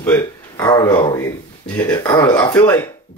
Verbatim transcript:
But I don't know. I mean, I don't know. I feel like